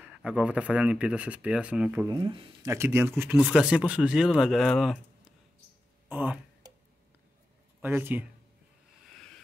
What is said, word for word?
Agora vou estar fazendo a limpeza dessas peças uma por uma. Aqui dentro costuma ficar sempre a sujeira, né, galera? Ó. Olha aqui.